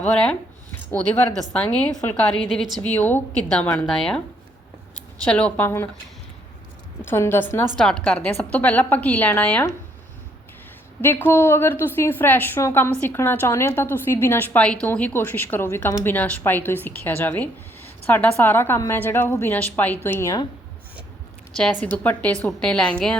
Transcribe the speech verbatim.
Flower है ਉਹਦੇ ਬਾਰੇ ਦੱਸਾਂਗੇ ਫੁਲਕਾਰੀ ਦੇ ਵਿੱਚ ਵੀ ਉਹ ਕਿੱਦਾਂ ਬਣਦਾ ਆ। ਚਲੋ ਆਪਾਂ ਹੁਣ ਤੁਹਾਨੂੰ ਦੱਸਣਾ ਸਟਾਰਟ ਕਰਦੇ ਹਾਂ। ਸਭ ਤੋਂ ਪਹਿਲਾਂ ਆਪਾਂ ਕੀ ਲੈਣਾ ਆ, ਦੇਖੋ ਅਗਰ ਤੁਸੀਂ ਫਰੈਸ਼ੋਂ ਕੰਮ ਸਿੱਖਣਾ ਚਾਹੁੰਦੇ ਹੋ ਤਾਂ ਤੁਸੀਂ ਬਿਨਾਂ ਛਪਾਈ ਤੋਂ ਹੀ ਕੋਸ਼ਿਸ਼ ਕਰੋ ਵੀ ਕੰਮ ਬਿਨਾਂ ਛਪਾਈ ਤੋਂ ਹੀ ਸਿੱਖਿਆ ਜਾਵੇ। ਸਾਡਾ ਸਾਰਾ ਕੰਮ ਹੈ ਜਿਹੜਾ ਉਹ ਬਿਨਾਂ ਛਪਾਈ ਤੋਂ ਹੀ ਆ, ਚਾਹੇ ਅਸੀਂ ਦੁਪੱਟੇ ਸੂਟੇ ਲਹਿੰਗੇ